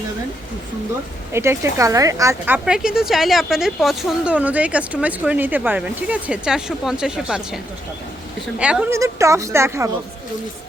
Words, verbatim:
খুব সুন্দর, এটা একটা কালার। আর আপনারা কিন্তু চাইলে আপনাদের পছন্দ অনুযায়ী কাস্টমাইজ করে নিতে পারবেন, ঠিক আছে। চারশো পঞ্চাশে পাচ্ছেন। এখন কিন্তু টপস দেখাবো,